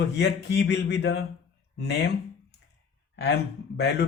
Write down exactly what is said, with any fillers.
So here key will be the name and value